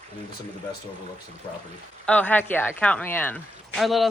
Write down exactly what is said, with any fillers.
into some of the best overlooks of the property. Oh, heck yeah. Count me in. Our little